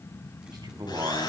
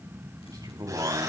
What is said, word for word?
Just keep along.